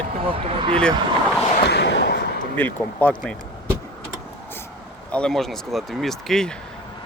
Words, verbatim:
В автомобілі. Автомобіль компактний, але можна сказати вмісткий.